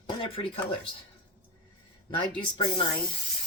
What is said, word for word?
And they're pretty colors. Now I do spray mine